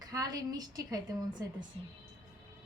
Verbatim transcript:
খালি মিষ্টি খাইতে মন চাইতেছে।